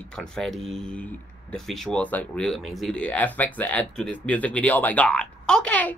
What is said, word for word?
confetti. The visuals like really amazing. The effects that add to this music video. Oh my god. Okay.